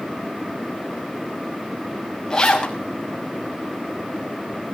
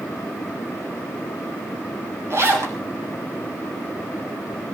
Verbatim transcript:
(no speech)